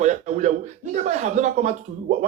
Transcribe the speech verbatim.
for Yahoo Yahoo. Ningebai have never come out to